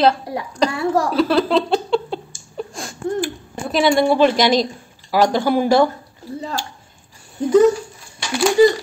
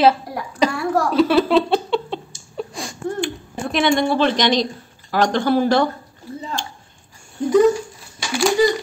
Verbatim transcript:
അല്ല മാംഗോ. ഇതൊക്കെ എന്തെങ്കിലും പൊളിക്കാൻ ആഗ്രഹമുണ്ടോ? ഇല്ല. ഇത് ഇത്